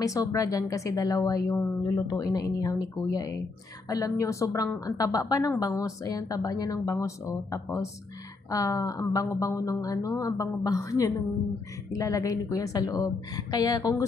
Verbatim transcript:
May sobra dyan kasi dalawa yung lulutuin na inihaw ni kuya eh. Alam nyo, sobrang ang taba pa ng bangus. Ayan, taba niya ng bangus oh. Tapos, uh, ang bango-bango ng ano, ang bango-bango niya ng ilalagay ni kuya sa loob. Kaya kung gusto